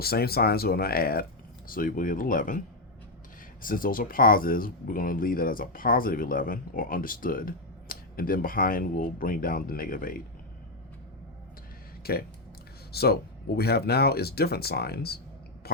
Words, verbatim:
Same signs are going to add, so you will get eleven. Since those are positives, we're going to leave that as a positive eleven, or understood. And then behind, we'll bring down the negative eight. Okay, so what we have now is different signs.